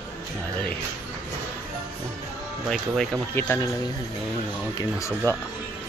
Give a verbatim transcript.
Nah, dali. Baik-baik ka makita nila yun. Okay, mga suga.